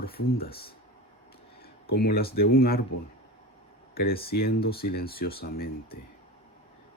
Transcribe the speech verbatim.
profundas, como las de un árbol creciendo silenciosamente.